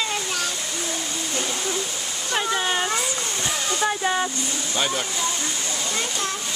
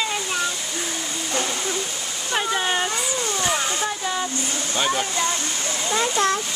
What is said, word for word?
Bye, ducks. Bye, ducks. Bye, ducks. Bye, ducks.